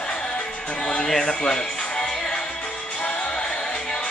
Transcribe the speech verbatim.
Harmoninya enak banget.